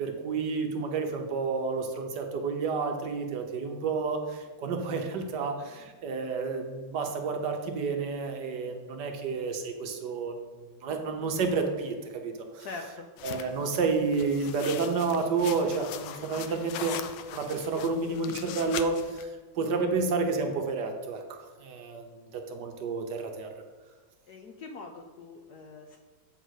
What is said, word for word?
Per cui tu magari fai un po' lo stronzetto con gli altri, te la tiri un po', quando poi in realtà, ehm, basta guardarti bene e non è che sei questo non è non non sei Brad Pitt, capito? Certo. Ehm, non sei il bello dannato, cioè fondamentalmente una persona con un minimo di cervello potrebbe pensare che sia un poveretto, ecco, ehm, detta molto terra terra. E in che modo tu, ehm, s